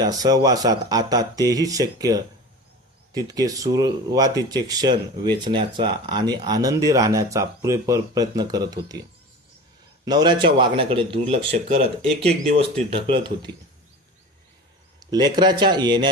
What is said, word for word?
त्या सहवासात आता तेही शक्य तितके सुरुवातीचे क्षण वेचण्याचा आणि आनंदी राहण्याचा पुरेपूर प्रयत्न करत होती. नवऱ्याच्या वागण्याकडे दुर्लक्ष करत एक एक दिवस ती ढकलत होती. लेकराच्या येण्या